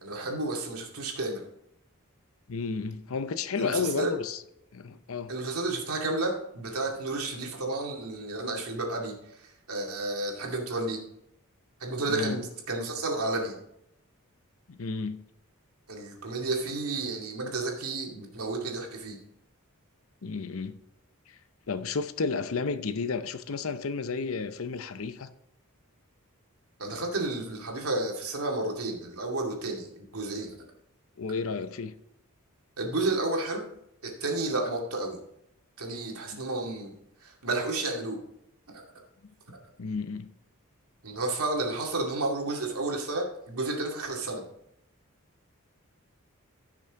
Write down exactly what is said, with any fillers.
انا بحبه بس ما شفتوش كامل. امم هو ما كانتش حلوه قوي برضه المسلسلات بس يعني اه. المسلسلات اللي شفتها كامله بتاعت نور الشريف طبعا، اللي انا عايش في جلباب ابي، آه الحاج متولي. الحاج متولي ده كان امم كان مسلسل عالمي. امم الكوميديا فيه يعني ماجدة زكي بتموتني ضحك فيه. امم طب شفت الافلام الجديده؟ شفت مثلا فيلم زي فيلم الحريفه؟ انا دخلت الحريفه في السينما مرتين، الاول والتاني الجزئين. وايه رايك فيه؟ الجزء الاول حلو، التاني لا مط قوي. التاني تحس ان هم ما لحقوش يعملوه. امم ان هو فعلا اللي حصل ان هم عملوا جزء في اول السنه، الجزء التاني في اخر السنه.